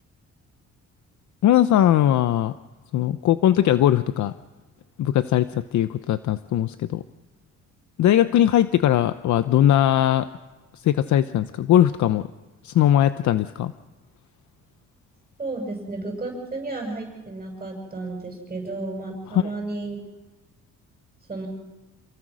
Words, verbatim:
花田さんは、その、高校の時はゴルフとか部活されてたっていうことだったと思うんですけど、大学に入ってからはどんな生活されてたんですか？ゴルフとかもそのままやってたんですか？そうですね、部活には入ってなかったんですけど、まあ、たはい。まに、その、